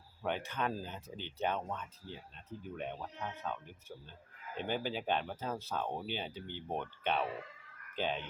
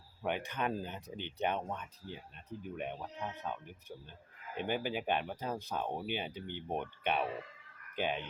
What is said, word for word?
หลายท่านนะอดีตเจ้าอาวาสที่เนี่ยนะที่ดูแลวัดท่าเสาเนี่ยคุณผู้ชมนะเห็นไหมบรรยากาศวัดท่าเสาเนี่ยจะมีโบสถ์เก่าแก่